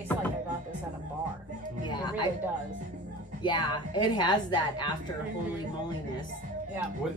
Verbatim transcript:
tastes like I got this at a bar. Yeah, it really I, does. Yeah, it has that after holy moliness. Yeah. What